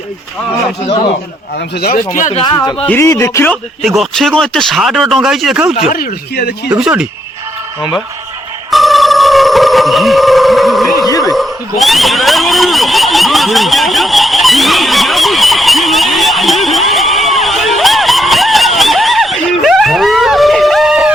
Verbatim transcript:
ଦେଖିଲ ଏ ଗଛରେ କଣ ଏତେ ଷାଟ ଟଙ୍କା ହେଇଛି ଦେଖାଉଛି ଦେଖୁଛ ଏଠି ହଁ ବା